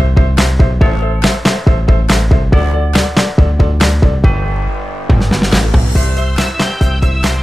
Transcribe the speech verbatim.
(no speech)